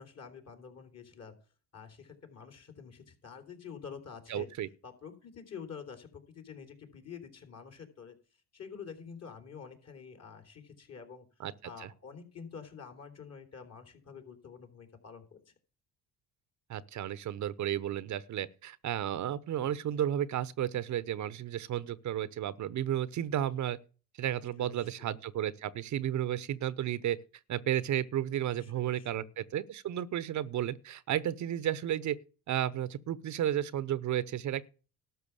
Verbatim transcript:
আসলে আমি বান্দরবন গিয়েছিলাম। আ সেখানকার মানুষের সাথে মিশেছি। তাদের যে উদারতা জি, আছে অবশ্যই। বা প্রকৃতির যে উদারতা আছে, প্রকৃতি যে নিজেকে বিলিয়ে দিচ্ছে মানুষের তরে, সেগুলো দেখে কিন্তু আমিও অনেকখানি আ শিখেছি এবং আচ্ছা, আ আচ্ছা। অনেক কিন্তু আসলে আমার জন্য এটা মানসিকভাবে গুরুত্বপূর্ণ ভূমিকা পালন করেছে। আচ্ছা, অনেক সুন্দর করেই বললেন যে আসলে আ আপনার অনেক সুন্দরভাবে কাজ করেছে আসলে যে মানসিক যে সংযোগটা রয়েছে বা আপনার বিভিন্ন চিন্তাভাবনা সেটাকে আসলে নিশ্চয়ই, বদলাতে নিশ্চয়ই। সাহায্য করেছে। আপনি সেই বিভিন্নভাবে সিদ্ধান্ত নিতে আ পেরেছেন এই প্রকৃতির মাঝে নিশ্চয়ই, ভ্রমণে নিশ্চয়ই। করার ক্ষেত্রে। সুন্দর করে সেটা বললেন। আরেকটা জিনিস যে আসলে এই যে আ আপনার হচ্ছে প্রকৃতির সাথে যে সংযোগ রয়েছে সেটা